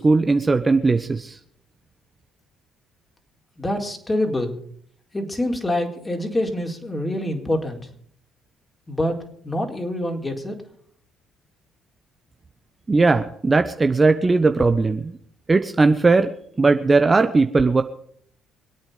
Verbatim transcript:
school in certain places. That's terrible. It seems like education is really important, but not everyone gets it. Yeah, that's exactly the problem. It's unfair, but there are people wo-